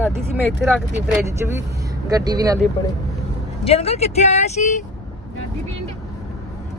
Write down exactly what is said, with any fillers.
ਆਦੀ ਸੀ ਮੈਂ ਇੱਥੇ ਰੱਖਤੀ ਫ੍ਰਿਜ 'ਚ ਵੀ ਗੱਡੀ ਵੀ ਨਾ ਦੇ ਪੜੇ। ਜਨਗਲ ਕਿੱਥੇ ਆਇਆ ਸੀ? ਦਾਦੀ ਪਿੰਡ।